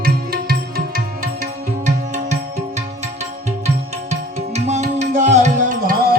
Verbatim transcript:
(no speech)